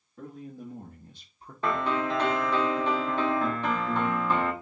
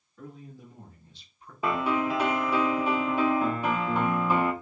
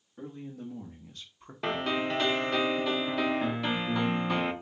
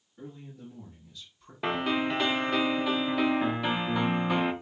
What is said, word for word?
early in the morning is. Pr-